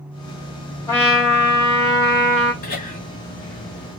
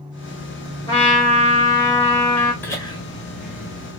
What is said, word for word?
(no speech)